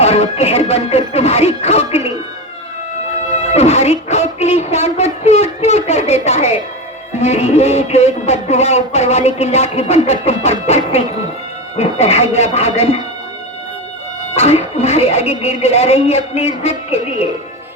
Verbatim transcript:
और वो कहर बनकर तुम्हारी खोखली तुम्हारी खोखली शान को चूर चूर कर देता है। मेरी एक एक बद्दुआ ऊपर वाले की लाठी बनकर तुम पर बरसेगी। जिस तरह यह भागन आज तुम्हारे आगे गिड़गिड़ा रही है अपनी इज्जत के लिए।